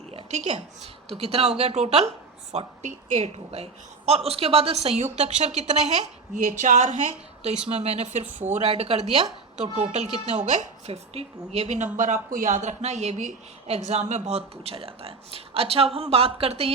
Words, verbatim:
दिया, ठीक है। तो कितना हो गया टोटल, अड़तालीस हो गए। और उसके बाद संयुक्त अक्षर कितने हैं, ये चार हैं, तो इसमें मैंने फिर फोर ऐड कर दिया, तो टोटल कितने हो गए बावन। ये भी नंबर आपको याद रखना, ये भी एग्ज़ाम में बहुत पूछा जाता है। अच्छा, अब हम बात करते हैं